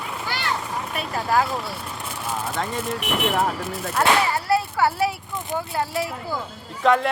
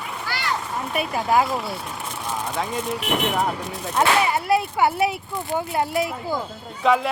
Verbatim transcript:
ಅಂತ ಐತೆ ಅದಾಗೋಗೋಯ್ತು. ಅದಂಗೆ ನಿಲ್ಸಿದ್ದೀರಾ ಅದರಿಂದ ಅಲ್ಲೇ ಅಲ್ಲೇ ಇಕ್ಕು ಅಲ್ಲೇ ಇಕ್ಕು ಹೋಗ್ಲಿ ಅಲ್ಲೇ ಇಕ್ಕು ಇಕ್ಕ ಅಲ್ಲೇ